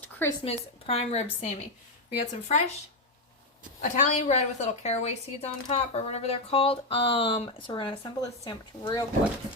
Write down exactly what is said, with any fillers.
Christmas prime rib Sammy. We got some fresh Italian bread with little caraway seeds on top, or whatever they're called. Um, so we're going to assemble this sandwich real quick.